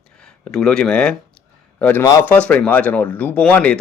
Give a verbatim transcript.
တူလို့ကြည့်မယ်အဲ့တော့ကျွန်တော် first frame မှာကျွန်တော်လူပုံကနေ